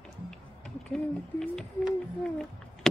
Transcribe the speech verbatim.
I can't be